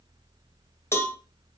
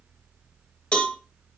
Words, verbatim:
(no speech)